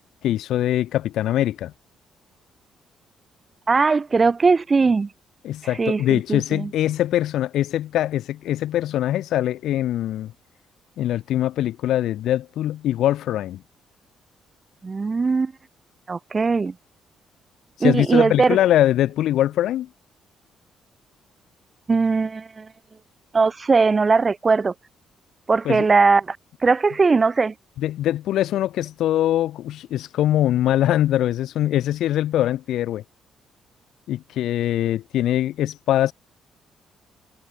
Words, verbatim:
que hizo de Capitán América. Ay, creo que sí. Exacto. Sí, De sí, hecho, sí, ese, sí. ese, persona, ese, ca- ese, ese personaje sale en, en la última película de Deadpool y Wolverine. Mm, ok. ¿Si has visto Y, y la es película, ver, la de Deadpool y Wolverine? mm, no sé, no la recuerdo, porque Pues la, creo que sí, no sé. De- Deadpool es uno que es todo, ush, es como un malandro, ese, es un, ese sí es el peor antihéroe y que tiene espadas